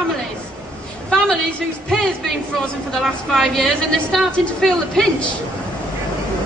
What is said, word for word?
Families. Families whose pay has been frozen for the last five years and they're starting to feel the pinch.